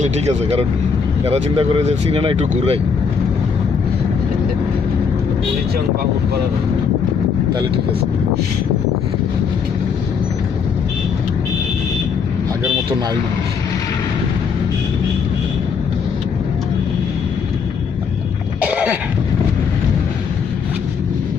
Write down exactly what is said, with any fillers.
ঠিক আছে, কারণ এরা চিন্তা করে যে সিনেমা একটু ঘুরাই, তাহলে ঠিক আছে। আগের মতো নাই মানুষ।